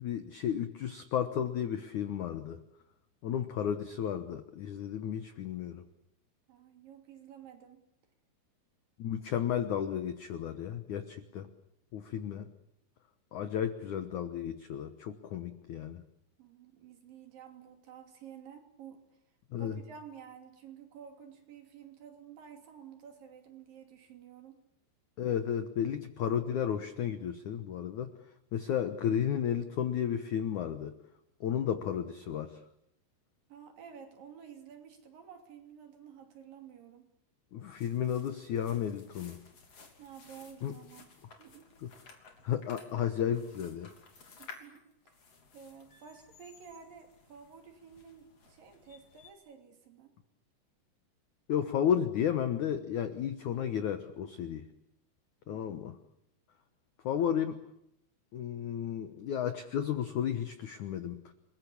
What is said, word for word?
Bir şey üç yüz Spartalı diye bir film vardı. Onun parodisi vardı. İzledim mi hiç bilmiyorum. Ha, yok izlemedim. Mükemmel dalga geçiyorlar ya gerçekten. O filme acayip güzel dalga geçiyorlar. Çok komikti yani. Hı, İzleyeceğim bu tavsiyene. Bu Evet. bakacağım yani çünkü korkunç bir film tadındaysa onu da severim diye düşünüyorum. Evet evet belli ki parodiler hoşuna gidiyor senin bu arada. Mesela Green'in elli Ton diye bir film vardı. Onun da parodisi var. Ha, evet onu izlemiştim ama filmin adını hatırlamıyorum. Filmin adı Siyahın elli Tonu. Ha, doğru tamam. A- Acayip güzel ya. Evet, başka peki yani favori filmin şey mi, Testere serisi mi? Yo favori diyemem de ya ilk ona girer o seri. Tamam mı? Favorim hmm, ya açıkçası bu soruyu hiç düşünmedim.